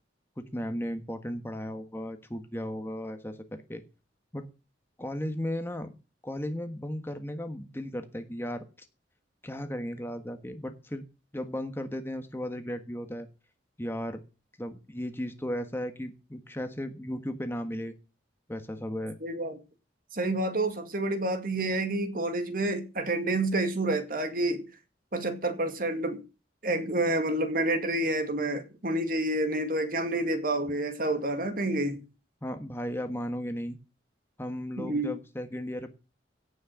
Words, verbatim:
कुछ मैम ने इम्पोर्टेंट पढ़ाया होगा, छूट गया होगा ऐसा ऐसा करके। बट कॉलेज में ना, कॉलेज में बंक करने का दिल करता है कि यार क्या करेंगे क्लास जाके। बट फिर जब बंक कर देते हैं उसके बाद रिग्रेट भी होता है कि यार मतलब ये चीज़ तो ऐसा है कि शायद से यूट्यूब पे ना मिले, वैसा सब है। सही बात सही बात हो। सबसे बड़ी बात ये है कि कॉलेज में अटेंडेंस का इशू रहता है कि पचहत्तर परसेंट, एक अ, मतलब मैंडेटरी है, तुम्हें होनी चाहिए, नहीं तो एग्जाम नहीं दे पाओगे, ऐसा होता है ना कहीं कहीं। हाँ भाई, आप मानोगे नहीं, हम लोग हम्म। जब सेकंड ईयर